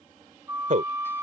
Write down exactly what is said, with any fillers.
Oh,